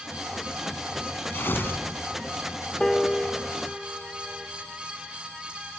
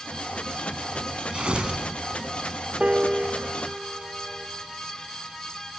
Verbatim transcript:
(no speech)